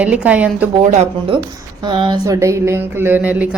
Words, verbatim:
ನೆಲ್ಲಿಕಾಯಿ ಅಂತೂ ಬೋರ್ಡ್ ಹಾಕೊಂಡು ಸೊ ಡೈಲಿ ನೆಲ್ಲಿಕಾಯಿ